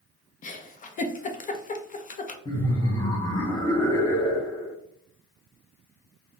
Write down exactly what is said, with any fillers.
(no speech)